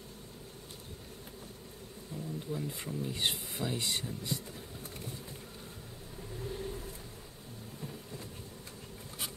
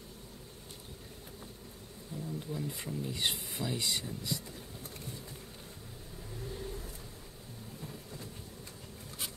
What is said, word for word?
I want one from his face and stuff.